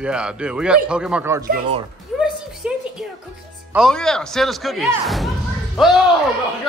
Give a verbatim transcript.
Yeah, dude, we got Wait, Pokemon cards galore. You want to see Santa eat our cookies? Oh yeah, Santa's cookies. Oh, yeah. Oh my God.